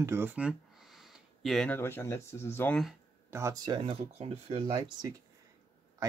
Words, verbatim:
dürfen. Ihr erinnert euch an letzte Saison, da hat es ja in der Rückrunde für Leipzig